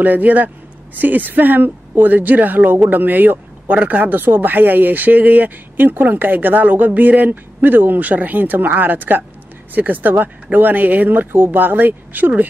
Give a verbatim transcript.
goboleedyada si isfaham wada jir ah loogu dhameeyo. wararka hadda soo baxay ayaa sheegaya in kulanka ay gadaal uga biireen midowga musharaxiinta mucaaradka. si kastaba dhawaan ay ahayd markii uu baaqday shir